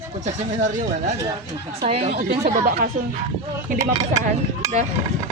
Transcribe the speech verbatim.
Kung sa seminaryo, wala. Sayang open sa baba kaso hindi mapasahan.